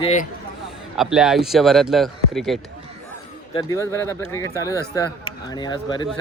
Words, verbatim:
जे आपल्या आयुष्यभरातलं क्रिकेट. तर दिवसभरात आपलं क्रिकेट चालूच असतं आणि आज बरेच